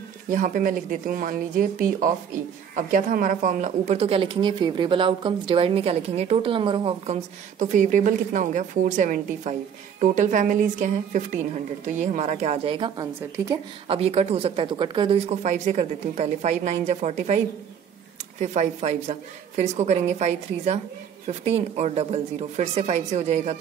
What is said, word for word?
यहाँ पे मैं लिख देती हूँ, मान लीजिए पी ऑफ ई। अब क्या था हमारा फॉर्मूला, ऊपर तो क्या लिखेंगे फेवरेबल आउटकम्स, डिवाइड में क्या लिखेंगे टोटल नंबर ऑफ आउटकम्स। तो फेवरेबल कितना हो गया four seventy five, total families क्या है फिफ्टीन हंड्रेड, तो ये हमारा क्या आ जाएगा आंसर। ठीक है, अब ये कट हो सकता है तो कट कर दो, इसको फाइव से कर देती हूँ पहले, फाइव नाइन जा फोर्टी फाइव, फिर फाइव फाइव जा, फिर इसको करेंगे फाइव थ्री जा फिफ्टीन और डबल जीरो, फिर से फाइव से हो जाएगा